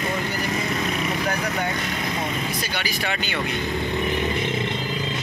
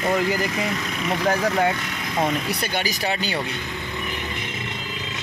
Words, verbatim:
और ये देखें मोबिलाइज़र लाइट ऑन है, इससे गाड़ी स्टार्ट नहीं होगी।